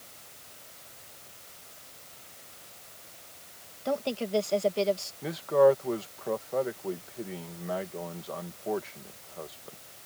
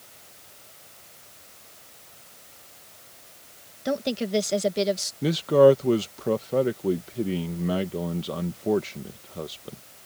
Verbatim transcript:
Don't think of this as a bit of... Miss Garth was prophetically pitying Magdalene's unfortunate husband.